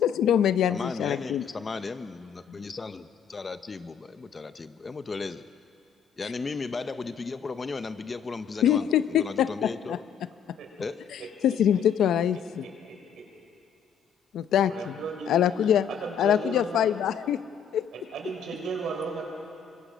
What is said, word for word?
Sasa ndio umenianzisha lakini. Samahani, kwenye sanzu taratibu, hebu taratibu. Hebu tueleze. Yaani mimi baada ya kujipigia kura mwenyewe nampigia kura mpinzani wangu. Ndio unachotuambia hicho. Eh? Sasa ni mtoto wa rais. Mtaki. Anakuja anakuja fiber. Hadi mchejero anaona